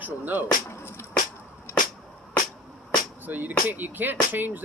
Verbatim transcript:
actual note. So you can't you can't change